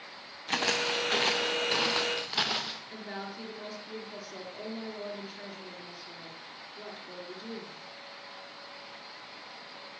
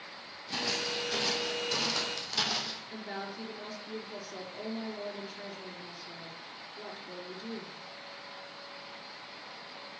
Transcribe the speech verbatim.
And Bounty, the most beautiful, said, O my lord and treasurer of my soul, what will we do?